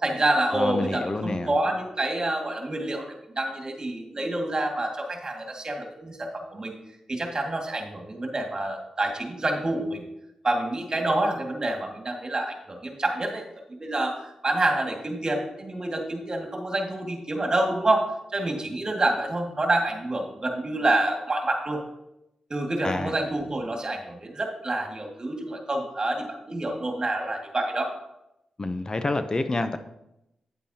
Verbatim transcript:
Thành ra là, Ờ, ồ, bây mình giờ hiểu luôn không nè. có những cái, a, gọi là, nguyên liệu để mình đăng như thế thì lấy đâu ra mà cho khách hàng người ta xem được những cái sản phẩm của mình, thì chắc chắn nó sẽ ảnh hưởng đến vấn đề mà tài chính, doanh thu của mình. Và mình nghĩ cái đó là cái vấn đề mà mình đang thấy là ảnh hưởng nghiêm trọng nhất đấy. Bởi vì bây giờ bán hàng là để kiếm tiền, thế nhưng bây giờ kiếm tiền không có doanh thu thì kiếm ở đâu, đúng không? Cho nên mình chỉ nghĩ đơn giản vậy thôi, nó đang ảnh hưởng gần như là mọi mặt luôn. Từ cái việc không có À. doanh thu thôi nó sẽ ảnh hưởng đến rất là nhiều thứ chứ không phải không. Đấy, thì bạn cứ hiểu nôm na nó là như vậy đó. Mình thấy rất là tiếc nha, tại